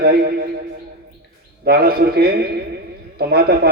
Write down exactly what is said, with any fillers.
दानासुर के तो माता